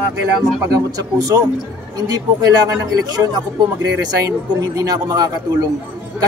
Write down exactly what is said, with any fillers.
Kailangan magpagamot sa puso. Hindi po kailangan ng eleksyon ako po magre-resign kung hindi na ako makakatulong.